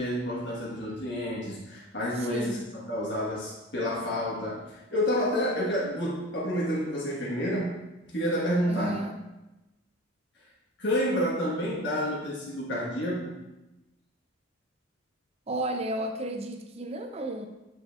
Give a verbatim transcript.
importância dos nutrientes, as doenças que são causadas pela falta. Eu estava até, eu, aproveitando que você é enfermeira, queria até perguntar. Cãibra também dá no tecido cardíaco? Olha, eu acredito que não.